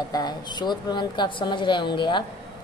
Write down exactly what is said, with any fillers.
आता है। शोध प्रबंध का आप समझ रहे होंगे आप